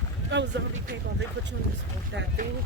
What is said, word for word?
That was the only paper. They put you in this, that thing.